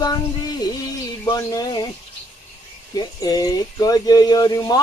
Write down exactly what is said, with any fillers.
ચાંદી બને કે એક જ અરમાન